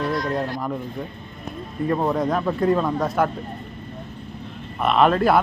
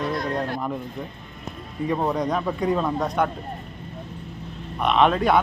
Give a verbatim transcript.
கிடையாது நம்ம ஆளுகளுக்கு. இங்கே ஒரே தான் இப்போ கிரிவலம் தான் ஸ்டார்ட்டு ஆல்ரெடி